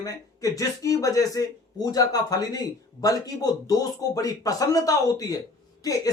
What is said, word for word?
में कि जिसकी वजह से पूजा का फल ही नहीं बल्कि वो दोस्त को बड़ी प्रसन्नता होती है कि